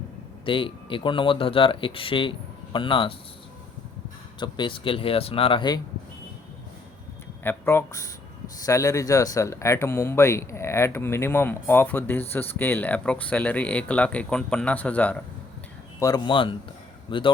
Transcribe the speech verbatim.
ते एकोणनव्वद हजार एकशे पन्नासचं पे स्केल हे असणार आहे. ॲप्रॉक्स सॅलरी जर असेल at Mumbai at minimum of this scale ॲप्रॉक्स salary एक लाख एकोणपन्नास हजार पर मंथ विदाउट